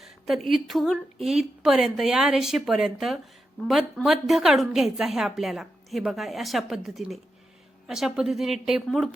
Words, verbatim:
तर इथून इथपर्यंत या रेषेपर्यंत मध्य काढून घ्यायचं आहे आपल्याला. हे बघा अशा पद्धतीने अशा पद्धतीने टेप मूड